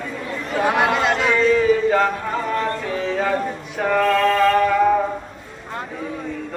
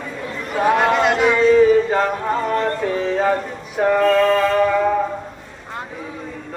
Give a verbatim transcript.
सारे जहां से अच्छा